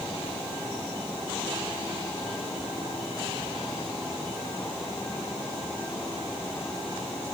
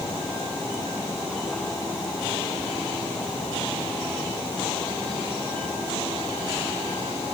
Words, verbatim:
(no speech)